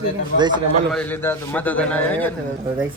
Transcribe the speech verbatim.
જય શ્રી રામ લીધા તો માતા